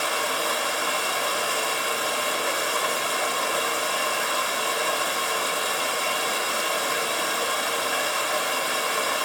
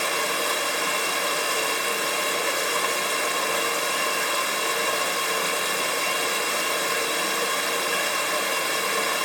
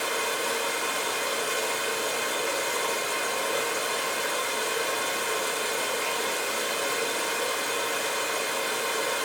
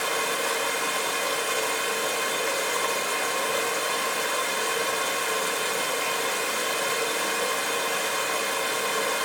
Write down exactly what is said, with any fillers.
(no speech)